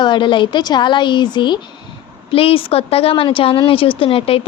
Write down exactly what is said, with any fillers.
వడలు అయితే చాలా ఈజీ. ప్లీజ్ కొత్తగా మన ఛానల్ని చూస్తున్నట్టయితే